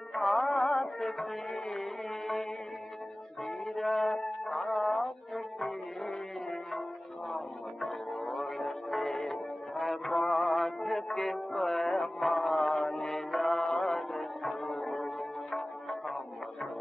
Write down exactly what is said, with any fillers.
आपकी वीरा आपकी हम तोड़ते हैं बांध के पैमाने यार।